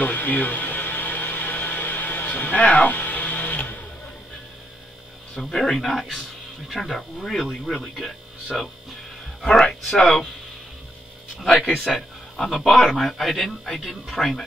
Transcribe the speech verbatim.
You. So now, so very nice. They turned out really, really good. So, all right. So, like I said, on the bottom, I, I didn't, I didn't frame it.